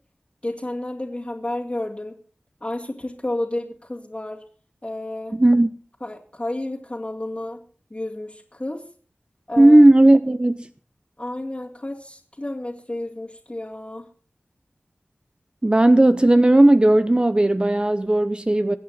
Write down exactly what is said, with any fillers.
Geçenlerde bir haber gördüm. Aysu Türkoğlu diye bir kız var. Ee, Hı. Kay- Kayıvi kanalını yüzmüş kız. Hı, Ee, evet evet. aynen kaç kilometre yüzmüştü ya? Ben de hatırlamıyorum ama gördüm o haberi. Bayağı zor bir şey.